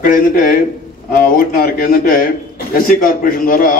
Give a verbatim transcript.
ఇక్కడ ఏంటంటే ఒకటిన్నరకి ఏంటంటే ఎస్సీ కార్పొరేషన్ ద్వారా